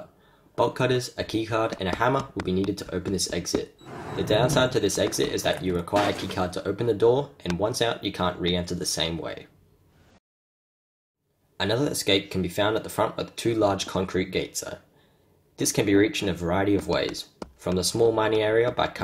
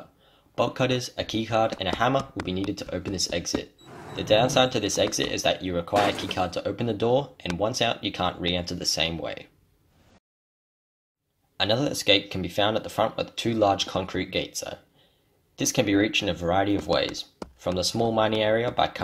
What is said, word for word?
Bolt cutters, a keycard, and a hammer will be needed to open this exit. The downside to this exit is that you require a keycard to open the door, and once out you can't re-enter the same way. Another escape can be found at the front where the two large concrete gates are. This can be reached in a variety of ways, from the small mining area by